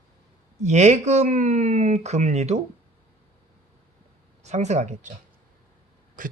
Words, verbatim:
예금 금리도 상승하겠죠.